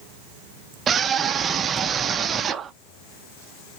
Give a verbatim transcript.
(no speech)